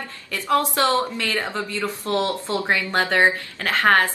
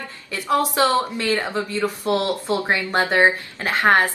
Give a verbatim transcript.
It's also made of a beautiful full grain leather, and it has